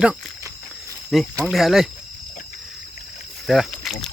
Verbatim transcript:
น้องนี่ของแท้เลยเดี๋ยว